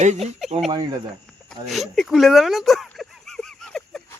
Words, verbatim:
এই জি কোম্পানিটা দেখ আরে খুলে যাবে না তো